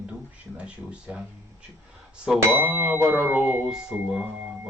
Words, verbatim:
душі наші осяючи. Слава Рару, слава!